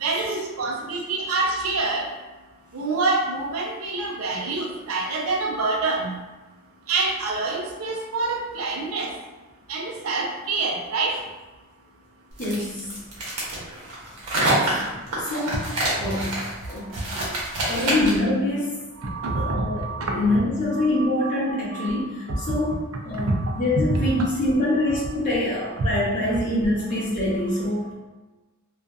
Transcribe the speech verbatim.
where the responsibility are shared, women feel a value rather than a burden, and allowing space for kindness and self-care, right? Yes. So, women is women is also important actually. So, uh, there is a quick, simple ways to ta- uh, prioritize inner space daily. So,